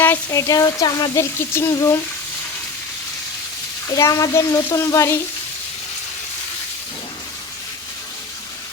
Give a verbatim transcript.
Guys এটা হচ্ছে আমাদের কিচেন রুম। এটা আমাদের নতুন বাড়ি।